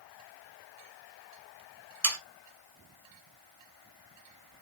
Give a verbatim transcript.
(no speech)